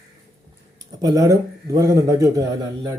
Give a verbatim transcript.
അപ്പോൾ എല്ലാവരും ഇതുപോലെ ഉണ്ടാക്കി വെക്കുക. നല്ല